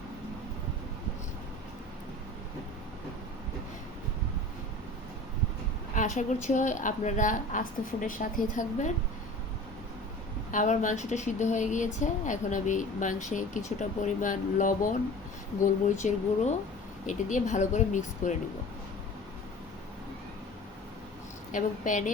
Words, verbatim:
আশা করছি আপনারা আস্ত ফোনের সাথেই থাকবেন। আমার মাংসটা সিদ্ধ হয়ে গিয়েছে। এখন আমি মাংসে কিছুটা পরিমাণ লবণ, গোলমরিচের গুঁড়ো এটা দিয়ে ভালো করে মিক্স করে নেব এবং প্যানে